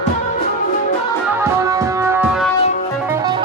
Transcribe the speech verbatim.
(no speech)